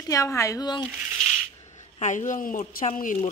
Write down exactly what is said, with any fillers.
theo hài hương. Hài hương một trăm nghìn một